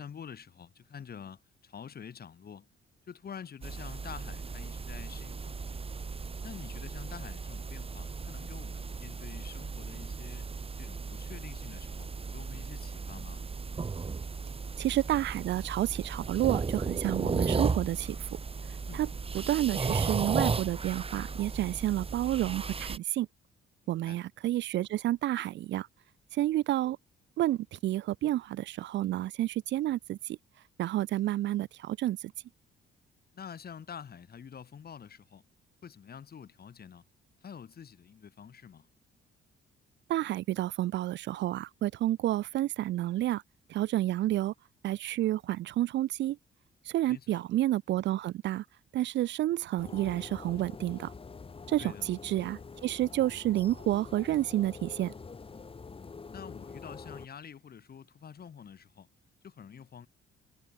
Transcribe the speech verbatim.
散步的时候，就看着潮水涨落，就突然觉得像大海它一直在适应环境。那你觉得像大海这种变化，它能给我们面对生活的一些这种不确定性的时候，给我们一些启发吗？其实大海的潮起潮落就很像我们生活的起伏，它不断的去适应外部的变化，也展现了包容和弹性。我们呀，可以学着像大海一样，先遇到问题和变化的时候呢，先去接纳自己，然后再慢慢的调整自己。那像大海它遇到风暴的时候，会怎么样自我调节呢？它有自己的应对方式吗？大海遇到风暴的时候啊，会通过分散能量、调整洋流来去缓冲冲击。虽然没错，表面的波动很大，但是深层依然是很稳定的。这种对的。机制呀、其实就是灵活和韧性的体现。那我遇到像压力或者说突发状况的时候，就很容易慌。